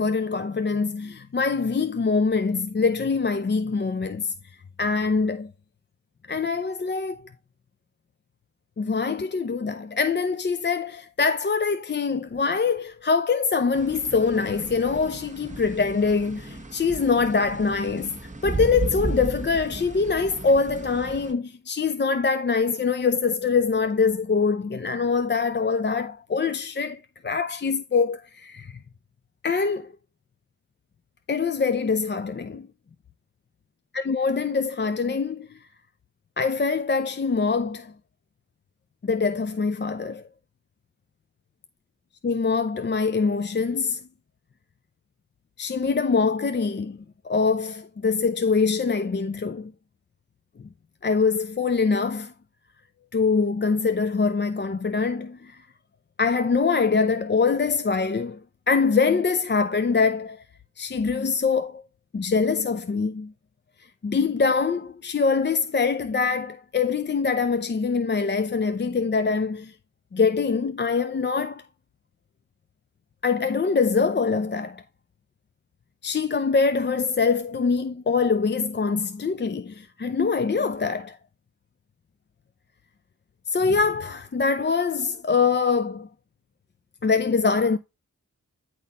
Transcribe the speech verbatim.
and confidence, my weak moments, literally my weak moments. And and I was like, why did you do that? And then she said, that's what I think. Why, how can someone be so nice? You know, she keep pretending she's not that nice, but then it's so difficult. She be nice all the time, she's not that nice. You know, your sister is not this good, and and all that, all that bullshit crap she spoke. And it was very disheartening. And more than disheartening, I felt that she mocked the death of my father. She mocked my emotions. She made a mockery of the situation I've been through. I was fool enough to consider her my confidant. I had no idea that all this while, and when this happened, that she grew so jealous of me. Deep down, she always felt that everything that I'm achieving in my life and everything that I'm getting, I am not, I, I don't deserve all of that. She compared herself to me always, constantly. I had no idea of that. So, yep, that was a very bizarre.